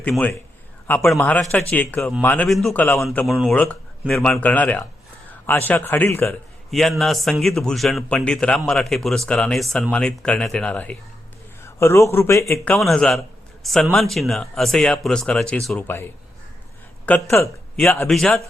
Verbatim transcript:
व्यक्तीमुळे आपण महाराष्ट्राची एक मानबिंदू कलावंत म्हणून ओळख निर्माण करणाऱ्या आशा खाडीलकर यांना संगीत भूषण पंडित राम मराठे पुरस्काराने सन्मानित करण्यात येणार आहे. रोख रुपये एक्कावन्न हजार सन्मान चिन्ह असे या पुरस्काराचे स्वरूप आहे. कथ्थक या अभिजात